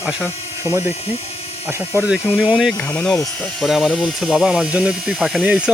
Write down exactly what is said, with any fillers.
আসার সময় দেখি, আসার পরে দেখি উনি অনেক ঘামানো অবস্থা। পরে আমারে বলছে, বাবা আমার জন্য কি তুই ফাঁকা নিয়ে আইছ?